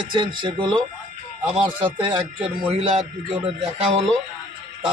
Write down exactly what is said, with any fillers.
সেগুলো আমার সাথে একজন মহিলা দুজনের দেখা হলো।